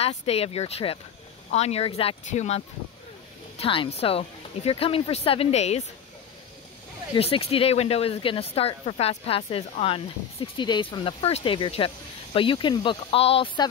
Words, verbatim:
last day of your trip on your exact two month time. So if you're coming for seven days, your sixty day window is going to start for fast passes on sixty days from the first day of your trip, but you can book all seven